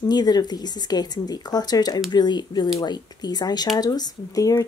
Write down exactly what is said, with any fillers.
Neither of these is getting decluttered. I really, really like these eyeshadows. They're